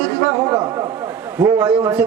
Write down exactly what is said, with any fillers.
होगा वो आए उनसे